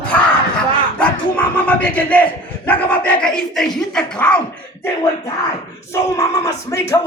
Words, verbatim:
Mama begele, like my beggar, if they hit the ground, they will die. So my mama must make her